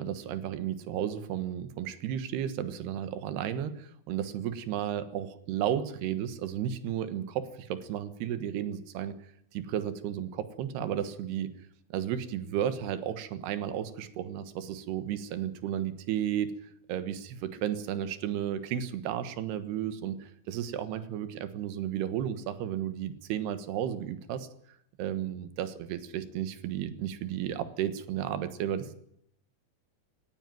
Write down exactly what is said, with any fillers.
dass du einfach irgendwie zu Hause vorm vorm Spiegel stehst, da bist du dann halt auch alleine und dass du wirklich mal auch laut redest, also nicht nur im Kopf. Ich glaube, das machen viele, die reden sozusagen die Präsentation so im Kopf runter, aber dass du die also wirklich die Wörter halt auch schon einmal ausgesprochen hast. Was ist so wie ist deine Tonalität, äh, wie ist die Frequenz deiner Stimme? Klingst du da schon nervös? Und das ist ja auch manchmal wirklich einfach nur so eine Wiederholungssache, wenn du die zehnmal zu Hause geübt hast. Ähm, das jetzt vielleicht nicht für die nicht für die Updates von der Arbeit selber, das